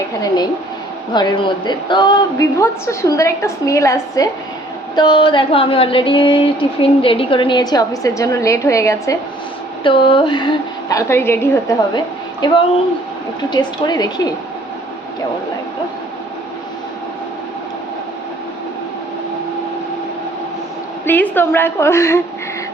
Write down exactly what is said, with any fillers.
এখানে নেই ঘরের মধ্যে, তো বিভৎস সুন্দর একটা স্মেল আসছে। তো দেখো আমি অলরেডি টিফিন রেডি করে নিয়েছি, অফিসের জন্য লেট হয়ে গেছে, তো তাড়াতাড়ি রেডি হতে হবে। এবং একটু টেস্ট করে দেখি কেমন লাগলো। প্লিজ তোমরা